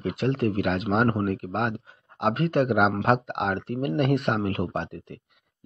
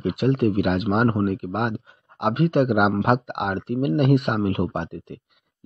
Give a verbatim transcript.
के चलते विराजमान होने के बाद अभी तक राम भक्त आरती में नहीं शामिल हो पाते थे।